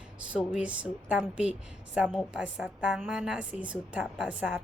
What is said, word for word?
สุวิสุตตัมปิสมุปัสสตังมานะสีสุทธปัสสะ